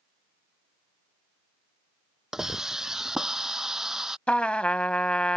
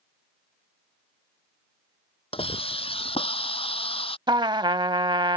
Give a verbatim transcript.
(no speech)